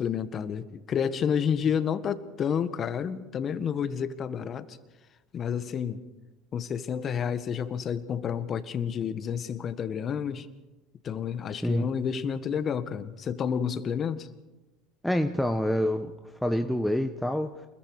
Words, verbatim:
suplementada. Creatina hoje em dia não tá tão caro, também não vou dizer que tá barato, mas assim, com sessenta reais você já consegue comprar um potinho de duzentos e cinquenta gramas, então acho que é um Sim. investimento legal, cara. Você toma algum suplemento? É, então, eu falei do whey e tal.